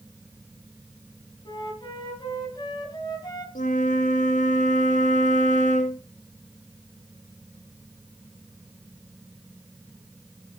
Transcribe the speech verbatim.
(no speech)